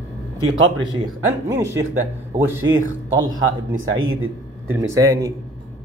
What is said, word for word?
في قبر شيخ. مين الشيخ ده؟ هو الشيخ طلحة ابن سعيد التلمساني